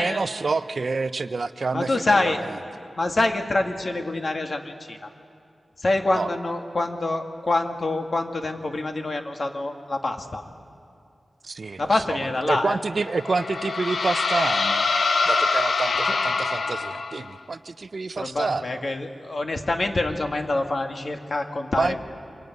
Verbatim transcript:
Eh, non so che c'è della carne. Ma tu sai, ma sai che tradizione culinaria c'hanno in Cina? Sai quando no. hanno, quando, quanto, quanto tempo prima di noi hanno usato la pasta? Sì, la pasta so. viene da là. E quanti, tipi, e quanti tipi di pasta hanno? Dato che hanno tanta, tanta fantasia. Dimmi, quanti tipi di pasta hanno? Onestamente non sono mai andato a fare una ricerca a contare. Vai.